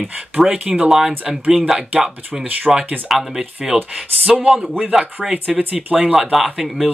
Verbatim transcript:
breaking the lines and being that gap between the strikers and the midfield. Someone with that creativity playing like that, I think